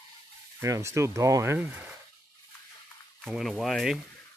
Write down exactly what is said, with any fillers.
Yeah, I'm still dying. I went away